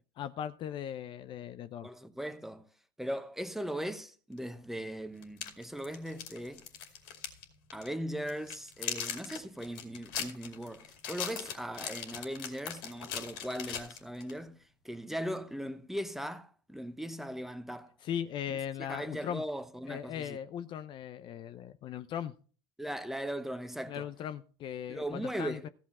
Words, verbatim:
aparte de, de, de Thor. Por supuesto, pero eso lo ves desde, eso lo ves desde Avengers, eh, no sé si fue Infinite, Infinite War, vos lo ves a, en Avengers, no me acuerdo cuál de las Avengers, que ya lo, lo empieza, lo empieza a levantar. Sí, eh, si la Avengers dos o una eh, cosa así. Eh, Ultron, eh, eh, en Ultron. La, la de Ultron, exacto. La de Ultron, que lo mueve.